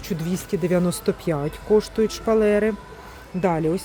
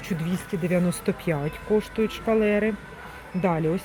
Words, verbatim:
двісті дев'яносто п'ять коштують шпалери. Далі ось